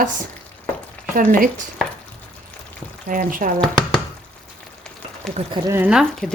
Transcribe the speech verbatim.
shan minute ayaan insha Allah ku karkarinaynaa.